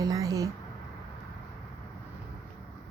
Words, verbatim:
आहे.